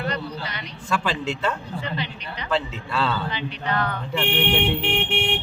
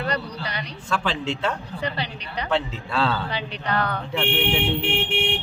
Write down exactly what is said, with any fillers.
సర్వభూతాని సపండిత సపండిత పండిత పండిత అంటే అదేంటండి?